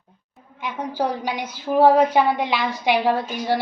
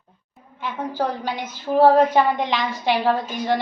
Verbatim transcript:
এখন চল মানে শুরু হবে হচ্ছে আমাদের লাঞ্চ টাইম, সবাই তিনজনে